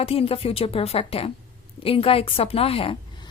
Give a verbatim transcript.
साथ ही इनका future perfect है। इनका एक सपना है